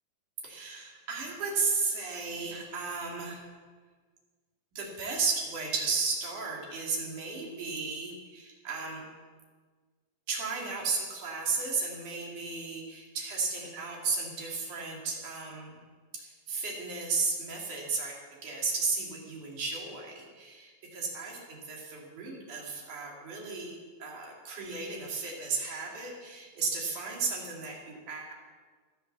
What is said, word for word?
I would say, um, the best way to start is maybe um, trying out some classes and maybe testing out some different um, fitness methods, I guess, to see what you enjoy. Because I think that the root of uh, really uh, creating a fitness habit is to find something that you